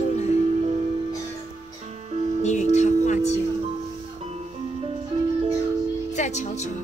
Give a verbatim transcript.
出来，你与他化解了，再瞧瞧